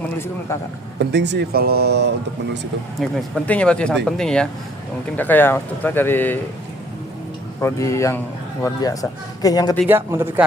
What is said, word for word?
menulis itu menurut kakak? Penting sih kalau untuk menulis itu. Penting ya berarti, sangat penting ya. Mungkin kakak ya, terutama dari prodi yang luar biasa. Oke, yang ketiga menurut kakak